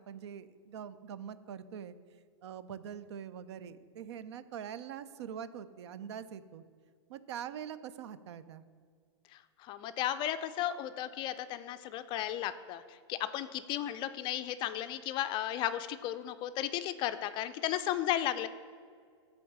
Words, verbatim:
आपण जे गम गंमत करतोय, अ, बदलतोय वगैरे, ते ह्यांना कळायला सुरुवात होते, अंदाज येतो. मग त्यावेळेला कसं हाताळता? हां, मग त्यावेळेला कसं होतं, की आता त्यांना सगळं कळायला लागतं, की आपण किती म्हटलं, की नाही हे चांगलं नाही किंवा अ, ह्या गोष्टी करू नको, तरी ते ते करतात. कारण की त्यांना समजायला लागलं.